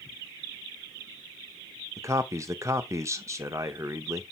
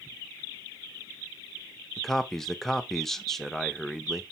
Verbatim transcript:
The copies, the copies, said I hurriedly.